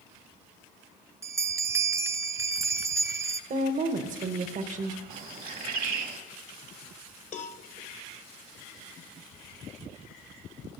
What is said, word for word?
There are moments when the affection...